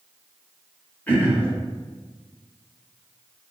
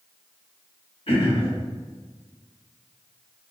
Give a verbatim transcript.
(no speech)